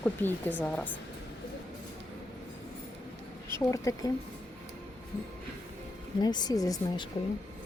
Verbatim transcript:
Копійки зараз. Шортики. Не всі зі знижкою.